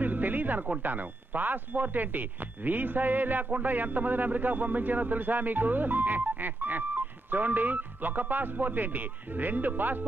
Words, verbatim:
మీకు తెలియదు అనుకుంటాను. పాస్పోర్ట్ ఏంటి, వీసాయే లేకుండా ఎంతమందిని అమెరికా పంపించానో తెలుసా మీకు? చూడండి, ఒక పాస్పోర్ట్ ఏంటి, రెండు పాస్పోర్ట్